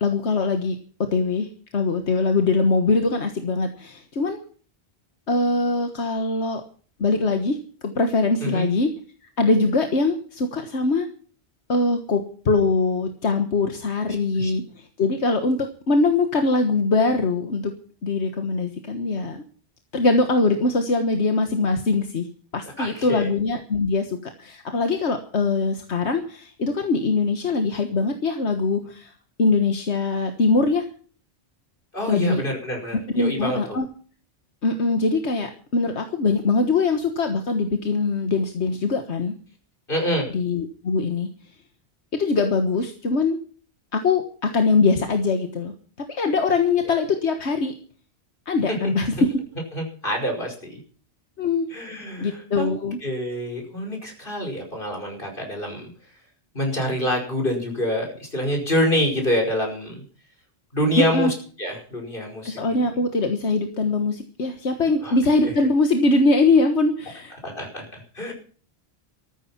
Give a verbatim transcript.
lagu kalau lagi O T W, lagu O T W, lagu di dalam mobil itu kan asik banget. Cuman uh, kalau balik lagi ke preferensi mm-hmm. lagi, ada juga yang suka sama uh, koplo, campur sari. Jadi kalau untuk menemukan lagu baru untuk direkomendasikan ya tergantung algoritma sosial media masing-masing sih. Pasti okay. itu lagunya dia suka. Apalagi kalau uh, sekarang itu kan di Indonesia lagi hype banget ya lagu Indonesia Timur ya. Oh lagi, iya benar benar benar. Yoi banget tuh. Uh, jadi kayak menurut aku banyak banget juga yang suka, bahkan dibikin dance-dance juga kan. Mm-mm. Di lagu ini. Itu juga bagus, cuman aku akan yang biasa aja gitu loh. Tapi ada orang yang nyetel itu tiap hari. Ada kan pasti. Ada pasti. Hmm, gitu. Oke, okay. Unik sekali ya pengalaman kakak dalam mencari lagu dan juga istilahnya journey gitu ya dalam dunia hmm. musik ya, dunia musik. Soalnya aku tidak bisa hidup tanpa musik. Ya, siapa yang okay. bisa hidup tanpa musik di dunia ini ya ampun.